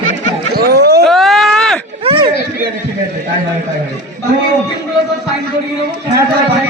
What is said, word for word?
ঠিক আছে ঠিক আছে তাই হয় তাই হয় বাকি ওকিলগুলো তো সাইন করিয়ে দেবো।